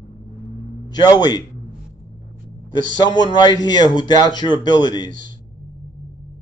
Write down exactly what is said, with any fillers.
Joey, there's someone right here who doubts your abilities.